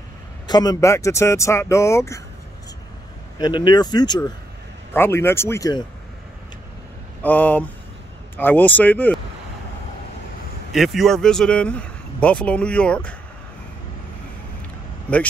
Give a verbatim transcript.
coming back to Ted's Hot Dog in the near future, probably next weekend. Um, I will say this. If you are visiting Buffalo, New York, make